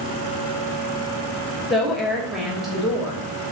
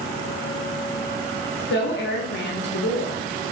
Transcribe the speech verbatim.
So Eric ran to the door.